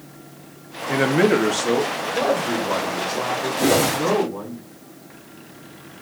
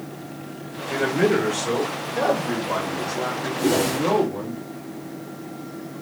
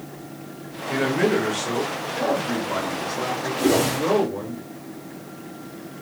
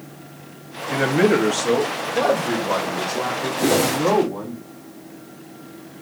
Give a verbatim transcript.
In a minute or so, everybody is laughing. No one